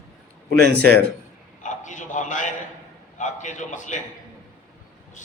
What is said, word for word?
बुलंदशहर। आपकी जो भावनाएं हैं, आपके जो मसले हैं,